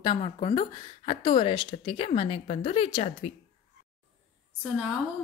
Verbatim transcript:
ಊಟ ಮಾಡಿಕೊಂಡು ಹತ್ತುವರೆ ಅಷ್ಟೊತ್ತಿಗೆ ಮನೆಗೆ ಬಂದು ರೀಚ್ ಆದ್ವಿ. ಸೊ ನಾವು